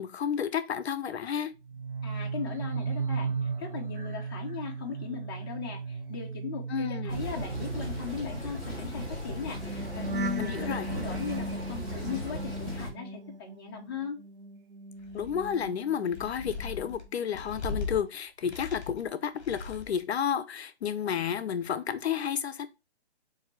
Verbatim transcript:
không tự trách bản thân vậy bạn ha? À, cái nỗi lo này đó đó bạn, rất là nhiều người gặp phải nha, không có chỉ mình bạn đâu nè. Điều chỉnh mục tiêu cho Ừm, thấy á, bạn biết quan tâm đến bản thân và sẵn sàng phát triển nè. Và đừng mình hiểu rồi. thay đổi như là một phần tự nhiên quá trình trưởng thành á, sẽ giúp bạn nhẹ lòng hơn. Đúng á, là nếu mà mình coi việc thay đổi mục tiêu là hoàn toàn bình thường thì chắc là cũng đỡ bắt áp lực hơn thiệt đó. Nhưng mà mình vẫn cảm thấy hay so sánh